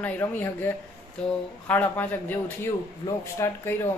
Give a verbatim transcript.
રમી હગે તો સાડા પાંચક જેવું થયું. વ્લોગ સ્ટાર્ટ કર્યો